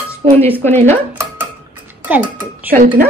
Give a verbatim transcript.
spoon తీసుకొని ఇలా కలిపి కలిపిన